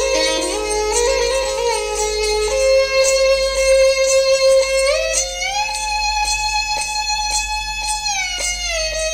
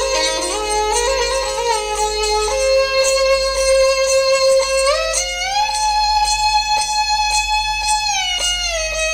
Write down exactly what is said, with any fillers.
(no speech)